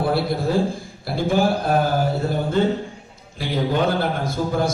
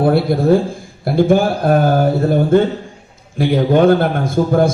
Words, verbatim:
உழைக்கிறது. கண்டிப்பாக இதில் வந்து நீங்கள் கோதண்டா நான் சூப்பராக